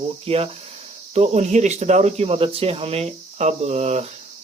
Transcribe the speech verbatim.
वो किया। तो उन्हीं रिश्तेदारों की मदद से हमें अब